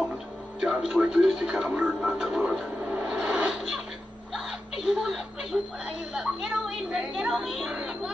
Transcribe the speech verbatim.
Times like this, you kind of learn not to look. Ayuda, ayuda, ayuda. Quiero irme, quiero irme.